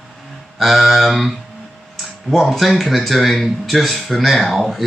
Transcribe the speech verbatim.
Um, what I'm thinking of doing just for now